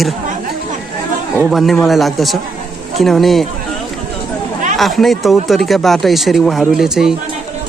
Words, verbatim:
हो भन्ने मलाई लाग्दछ किनभने आफ्नै तौर तरिकाबाट यसरी उहाँहरूले चाहिँ